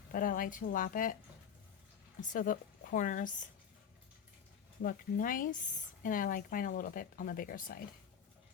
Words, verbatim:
but I like to lap it so the corners look nice, and I like mine a little bit on the bigger side.